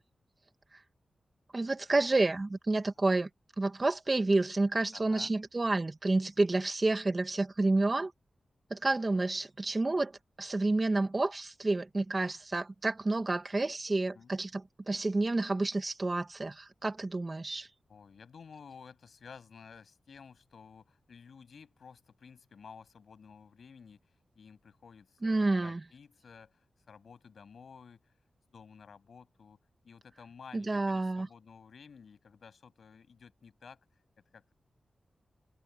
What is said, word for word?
А вот скажи, вот у меня такой вопрос появился. Мне кажется, он Ага. очень актуальный, в принципе, для всех и для всех времен. Вот как думаешь, почему вот в современном обществе, мне кажется, так много агрессии в Мгм. каких-то повседневных обычных ситуациях? Как ты думаешь? Ой, я думаю, это связано с тем, что у людей просто, в принципе, мало свободного времени, и им приходится М, торопиться с работы домой, с дома на работу. И вот это маленькое количество да, свободного времени, и когда что-то идет не так, это как